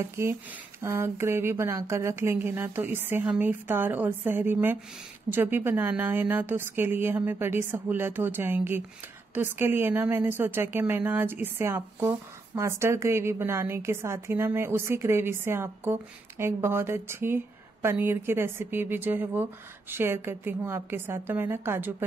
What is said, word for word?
की ग्रेवी बनाकर रख लेंगे ना तो इससे हमें इफ्तार और सहरी में जो भी बनाना है ना तो उसके लिए हमें बड़ी सहूलत हो जाएंगी। तो उसके लिए ना मैंने सोचा कि मैं ना आज इससे आपको मास्टर ग्रेवी बनाने के साथ ही ना मैं उसी ग्रेवी से आपको एक बहुत अच्छी पनीर की रेसिपी भी जो है वो शेयर करती हूँ आपके साथ। तो मैं ना काजू